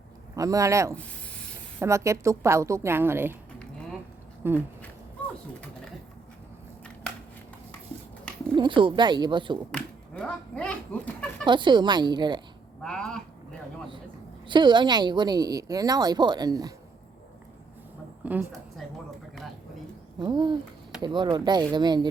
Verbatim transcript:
หอดเมื่อแล้วจะมาเก็บตุกเป่าตุกยังอะไรอืมสูบได้ยังบ่สูบเพราะซื้อใหม่เลยแหละซื้อเอาใหญ่กว่านี้อีกน้อยโพดอันน่ะใส่โบรถไปก็ได้พอดีใส่โบรถได้ก็แม่น